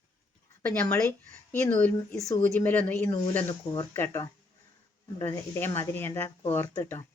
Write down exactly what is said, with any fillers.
അപ്പം നമ്മൾ ഈ നൂൽ ഈ സൂചിമേലൊന്ന് ഈ നൂലൊന്ന് കോർക്കുക കേട്ടോ. നമ്മൾ ഇതേമാതിരി ഞാൻ കോർത്ത് കേട്ടോ.